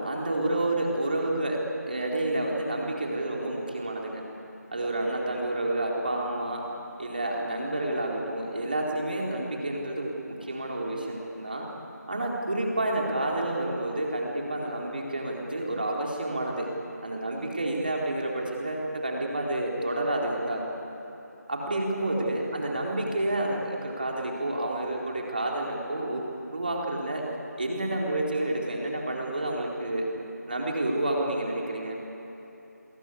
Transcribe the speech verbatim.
அந்த உறவோடு உறவுகள் இடையில வந்து நம்பிக்கைங்கிறது ரொம்ப முக்கியமானதுங்க. அது ஒரு அண்ணன் தம்பி உறவு, அப்பா அம்மா இல்லை நண்பர்களாகட்டும், எல்லாத்துலேயுமே நம்பிக்கைன்றது முக்கியமான ஒரு விஷயம் தான். ஆனால் குறிப்பாக இந்த காதல் வரும்போது கண்டிப்பாக அந்த நம்பிக்கை வந்து ஒரு அவசியமானது. அந்த நம்பிக்கை இல்லை அப்படிங்கிற பட்சத்தில் கண்டிப்பாக அது தொடராது இருந்தால். அப்படி இருக்கும்போது அந்த நம்பிக்கையை காதலிக்கோ அவங்க இருக்கக்கூடிய காதலுக்கோ உருவாக்குறதுல என்னென்ன முயற்சிகள் எடுக்கணும், என்னென்ன பண்ணும்போது அவங்களுக்கு நம்பிக்கை உருவாகும் நீங்கள் நினைக்கிறீங்க?